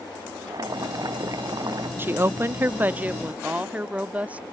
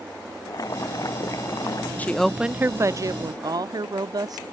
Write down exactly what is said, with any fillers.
She opened her budget with all her robust